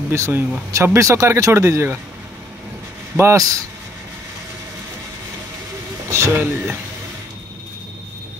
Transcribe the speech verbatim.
छब्बीस सौ ही हुआ, छब्बीस सौ करके छोड़ दीजिएगा बस। चलिए